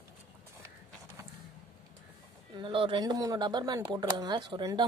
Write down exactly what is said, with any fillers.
நல்லா ஒரு ரெண்டு மூணு ரப்பர் பேண்ட் போட்டிருக்காங்க. ஸோ ரெண்டாக